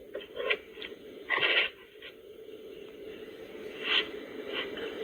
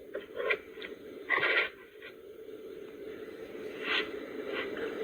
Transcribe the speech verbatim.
(no speech)